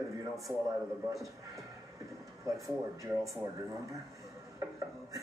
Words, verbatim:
If you don't fall out of the bus, like Ford, Gerald Ford, remember?